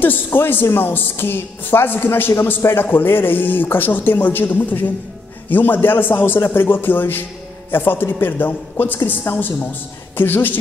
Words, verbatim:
Muitas coisas, irmãos, que fazem que nós chegamos perto da coleira e o cachorro tem mordido muita gente. E uma delas a Rosana pregou aqui hoje, é a falta de perdão. Quantos cristãos, irmãos, que justificam